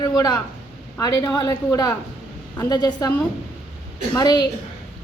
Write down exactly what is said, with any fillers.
కూడా ఆడిన వాళ్ళకు కూడా అందజేస్తాము. మరి